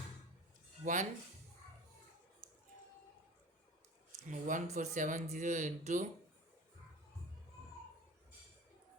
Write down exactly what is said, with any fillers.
one one four seven zero into